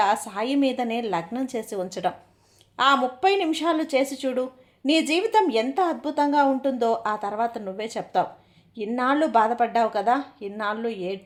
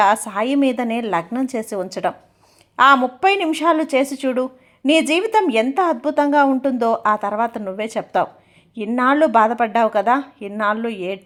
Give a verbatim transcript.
ఆ సాయి మీదనే లగ్నం చేసి ఉంచడం. ఆ ముప్పై నిమిషాలు చేసి చూడు, నీ జీవితం ఎంత అద్భుతంగా ఉంటుందో ఆ తర్వాత నువ్వే చెప్తావు. ఇన్నాళ్ళు బాధపడ్డావు కదా, ఇన్నాళ్ళు ఏ